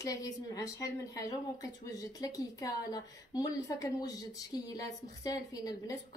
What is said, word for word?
تلاقيت مع شحال من حاجه وما بقيت وجدت لا كيكه لا مولفه، كنوجد شكيلات مختلفين البنات